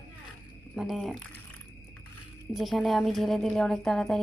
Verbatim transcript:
মানে যেখানে আমি ঢেলে দিলে অনেক তাড়াতাড়ি